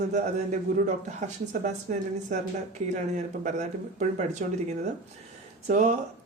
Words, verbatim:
അത് എൻ്റെ ഗുരു doctor Harshan Sebastian Antony സാറിൻ്റെ കീഴിലാണ് ഞാനിപ്പം ഭരതനാട്യം ഇപ്പോഴും പഠിച്ചുകൊണ്ടിരിക്കുന്നത്. സോ